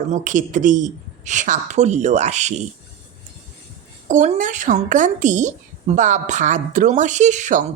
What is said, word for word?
কর্মক্ষেত্রেই সাফল্য আসে। কন্যা সংক্রান্তি বা ভাদ্র মাসের